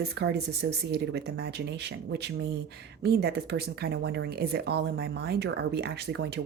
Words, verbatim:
This card is associated with imagination, which may mean that this person's kind of wondering, is it all in my mind, or are we actually going to